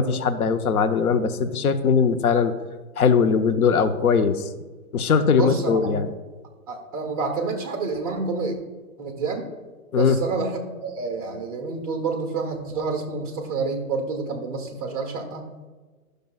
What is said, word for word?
مفيش حد هيوصل لعادل امام، بس انت شايف مين اللي فعلا حلو اليومين دول او كويس؟ مش شرط اليومين بص دول انا يعني. انا ما بعتمدش عادل امام كوميديان، بس امم انا بحب آه، يعني اليومين دول برضو في واحد ظهر اسمه مصطفى غريب برضو اللي كان بيمثل في اشغال شقه.